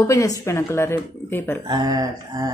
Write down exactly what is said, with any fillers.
open చేసి పోయిన colour paper